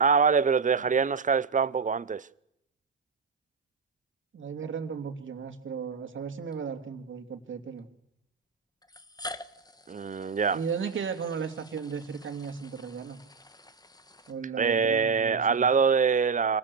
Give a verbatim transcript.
Ah, vale, pero te dejaría en Oscar Esplá un poco antes. Ahí me rento un poquillo más, pero a saber si me va a dar tiempo por el corte de pelo. Mm, ya. ¿Y dónde queda como la estación de cercanías en Torrellano? Eh, al lado de la